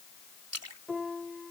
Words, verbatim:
(no speech)